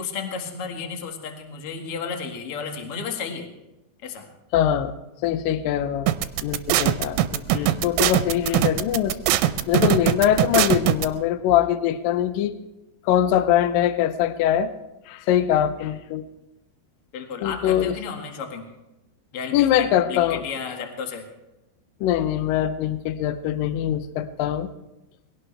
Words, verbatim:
उस time customer ये नहीं सोचता कि मुझे ये वाला चाहिए, ये वाला चाहिए, मुझे बस चाहिए ऐसा। हाँ सही सही कह रहे हो आप, जिसको तो बस यही रेट है ना, मेरे को लेना है तो मैं ले लूँगा, मेरे को आगे देखना नहीं कि कौन सा ब्रांड है कैसा क्या है। सही कहा आपने। बिल्कुल। आप करते हो कि नहीं ऑनलाइन शॉपिंग? नहीं मैं करता हूँ। नहीं नहीं मैं ब्लिंकिट ज़ेप्टो नहीं यूज़ करता हूँ।